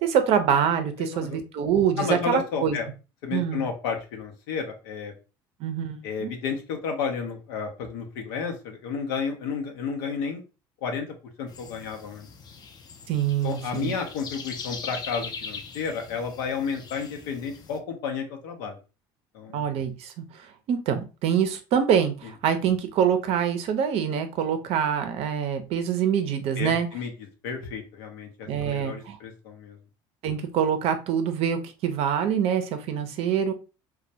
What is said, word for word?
Ter seu trabalho, ter suas Uhum. Não, virtudes, mas olha aquela só, coisa. eh, você mencionou Hum. a parte financeira, eh, Uhum. é evidente que eu trabalhando, ah, fazendo freelancer, eu não ganho eu não ga eu não ganho nem quarenta por cento do que eu ganhava antes. Então, Sim, a sim. minha contribuição pra casa financeira, ela vai aumentar independente de qual companhia que eu trabalho. Então Olha isso. Então, tem isso também. Sim. Aí tem que colocar isso daí, né, colocar, eh, pesos e medidas, Pesos né. e medidas, perfeito, realmente essa é a É. melhor expressão mesmo. Tem que colocar tudo, ver o que que vale, né, se é o financeiro